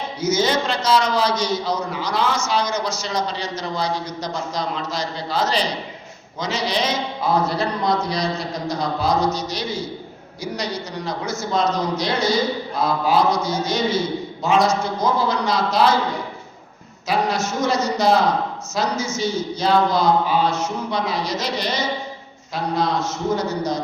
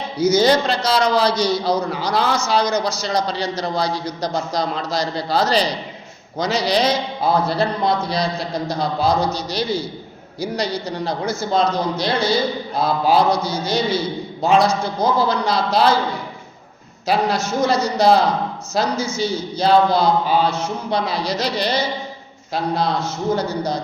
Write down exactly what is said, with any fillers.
ಇದೇ ಪ್ರಕಾರವಾಗಿ ಅವರು ನಾನಾ ಸಾವಿರ ವರ್ಷಗಳ ಪರ್ಯಂತರವಾಗಿ ಯುದ್ಧ ಬರ್ತಾ ಮಾಡ್ತಾ ಇರಬೇಕಾದ್ರೆ ಕೊನೆಗೆ ಆ ಜಗನ್ಮಾತೆಗೆ ಆಗಿರ್ತಕ್ಕಂತಹ ಪಾರ್ವತಿ ದೇವಿ ಇನ್ನು ಈತನನ್ನು ಉಳಿಸಬಾರ್ದು ಅಂತೇಳಿ ಆ ಪಾರ್ವತಿ ದೇವಿ ಬಹಳಷ್ಟು ಕೋಪವನ್ನ ತಾಯಿ ತನ್ನ ಶೂಲದಿಂದ ಸಂಧಿಸಿ ಯಾವ ಆ ಶುಂಭನ ಎದೆಗೆ ತನ್ನ ಶೂಲದಿಂದ